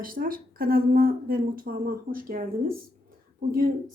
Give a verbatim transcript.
Arkadaşlar kanalıma ve mutfağıma hoş geldiniz. Bugün